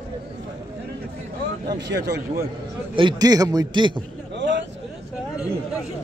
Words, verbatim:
امشي يا الجواد يديهم ويديهم